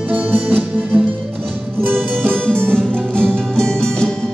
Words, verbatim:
(no speech)